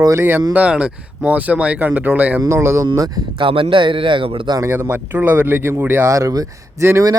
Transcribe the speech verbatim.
പ്രോയിൽ എന്താണ് മോശമായി കണ്ടിട്ടുള്ളത് എന്നുള്ളതൊന്ന് കമൻ്റായി രേഖപ്പെടുത്തുകയാണെങ്കിൽ അത് മറ്റുള്ളവരിലേക്കും കൂടി ആ അറിവ് ജെനുവിൻ